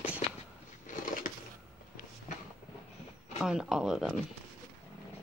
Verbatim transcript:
on all of them.